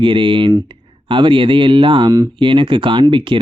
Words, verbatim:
அவர் எதையெல்லாம் எனக்கு காண்பிக்கிறார்